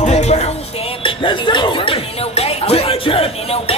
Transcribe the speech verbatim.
Let's go.